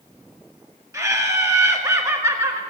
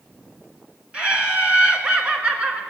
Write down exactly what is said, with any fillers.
(no speech)